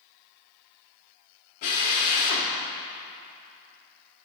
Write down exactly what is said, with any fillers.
(no speech)